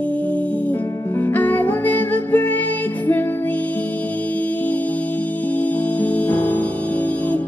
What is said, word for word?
I will never break from thee.